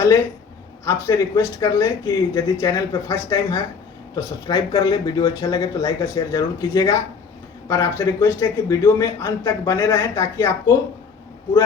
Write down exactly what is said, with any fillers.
पहले आपसे रिक्वेस्ट कर ले कि यदि चैनल पे फर्स्ट टाइम है तो सब्सक्राइब कर ले, वीडियो अच्छा लगे तो लाइक और शेयर जरूर कीजिएगा। पर आपसे रिक्वेस्ट है कि वीडियो में अंत तक बने रहें ताकि आपको पूरा